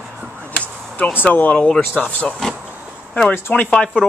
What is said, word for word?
I just don't sell a lot of older stuff. So anyways, twenty-five foot